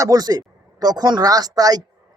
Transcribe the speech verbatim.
বলছে তখন রাস্তায়